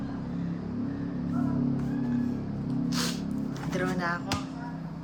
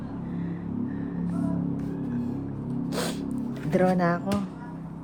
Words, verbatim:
Draw na ako.